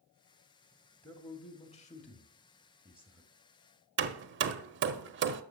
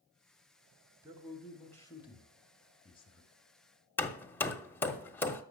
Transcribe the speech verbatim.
There will be much shooting, he said.